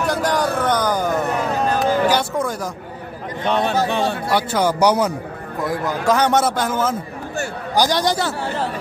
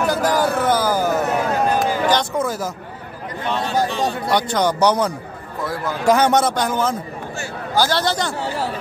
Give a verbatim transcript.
चकदार क्या स्कोर है इधर? अच्छा बावन। कोई बात। कहाँ है हमारा पहलवान? आजा आजा आजा।